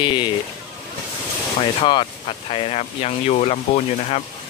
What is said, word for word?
ที่หอยทอดผัดไทยนะครับยังอยู่ลำพูนอยู่นะครับ